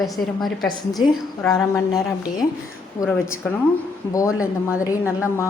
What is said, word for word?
பிசைகிற மாதிரி பிசைஞ்சு ஒரு அரை மணி நேரம் அப்படியே ஊற வச்சுக்கணும். போல் இந்த மாதிரி நல்லா மா